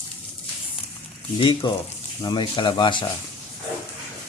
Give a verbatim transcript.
Biko na may kalabasa.